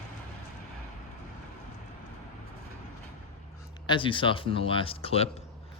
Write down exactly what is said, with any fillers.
As you saw from the last clip,